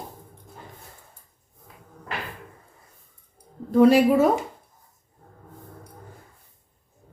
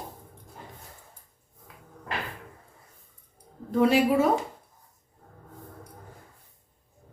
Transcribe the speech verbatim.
ধনে গুঁড়ো,